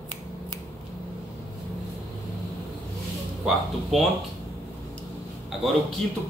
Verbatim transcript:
Quarto ponto. Agora o quinto